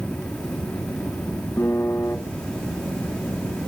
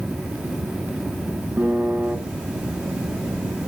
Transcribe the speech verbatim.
(no speech)